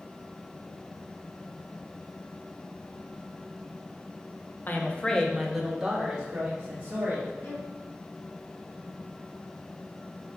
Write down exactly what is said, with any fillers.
I am afraid my little daughter is growing sensorial.